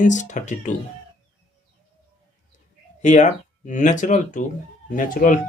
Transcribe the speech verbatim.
means thirty-two. Here natural two, natural